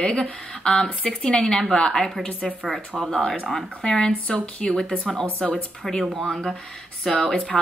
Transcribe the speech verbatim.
Um, sixteen ninety-nine, but I purchased it for twelve dollars on clearance. So cute. With this one also, it's pretty long, so it's probably